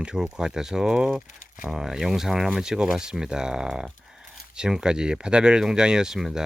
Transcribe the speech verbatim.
좋을 것 같아서 어, 영상을 한번 찍어 봤습니다. 지금까지 바다별 농장이었습니다.